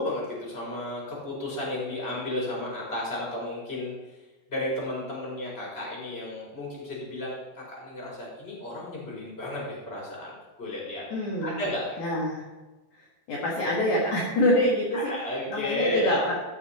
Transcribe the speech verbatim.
banget gitu sama keputusan yang diambil sama atasan atau mungkin dari temen-temennya Kakak ini yang mungkin bisa dibilang Kakak ini ngerasa, "Ini orang nyebelin banget deh perasaan gue lihat-lihat." Mmm, Ada nggak gitu? nah, ya pasti ada ya Kak, kayak gitu sih, Oke. namanya juga